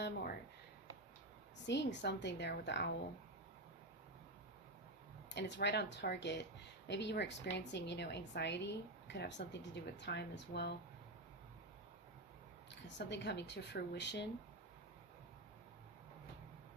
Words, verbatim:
or seeing something there with the owl. And it's right on target. Maybe you were experiencing, you know, anxiety. Could have something to do with time as well. Something coming to fruition.